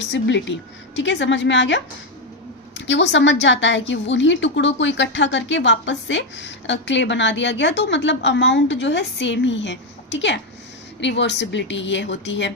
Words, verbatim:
Reversibility. ठीक है, समझ में आ गया कि वो समझ जाता है कि उन्हीं टुकड़ों को इकट्ठा करके वापस से क्ले बना दिया गया, तो मतलब अमाउंट जो है सेम ही है। ठीक है, रिवर्सिबिलिटी ये होती है।